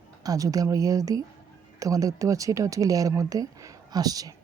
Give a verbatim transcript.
আর যদি আমরা ইয়েস দিই তখন দেখতে পাচ্ছি এটা হচ্ছে লেয়ারের মধ্যে আসছে।